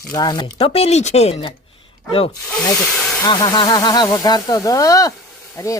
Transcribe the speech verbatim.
તપેલી છે ને જો હા હા હા હા હા વઘાર તો દો અરે